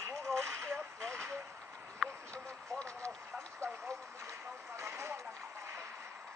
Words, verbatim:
Worauf fährst, weißt du? Ich musste schon mit vorne auf Kanzler rauf und mit dem Auto an der Mauer lang fahren.